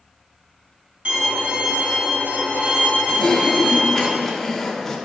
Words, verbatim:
(no speech)